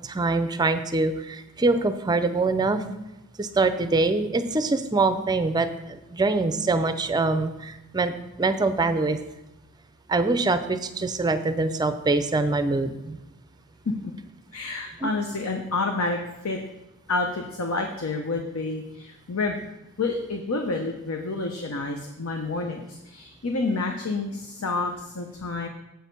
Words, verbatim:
time trying to feel comfortable enough to start the day. It's such a small thing, but draining so much um, men- mental bandwidth. I wish outfits just selected themselves based on my mood. Honestly, an automatic fit outfit selector would be rev- would it would really revolutionize my mornings. Even matching socks sometimes